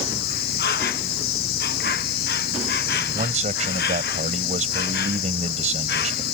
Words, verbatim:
One section of that party was for relieving the dissenters.